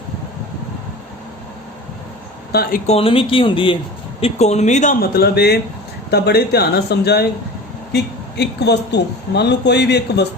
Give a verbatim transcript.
ਤਾਂ ਇਕੋਨਮੀ ਕੀ ਹੁੰਦੀ ਹੈ? ਇਕੋਨਮੀ ਦਾ ਮਤਲਬ ਹੈ, ਤਾਂ ਬੜੇ ਧਿਆਨ ਨਾਲ ਸਮਝਾਏ ਕਿ ਇੱਕ ਵਸਤੂ, ਮੰਨ ਲਓ ਕੋਈ ਵੀ ਇੱਕ ਵਸਤੂ